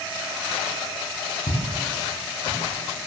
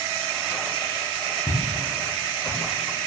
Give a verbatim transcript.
(no speech)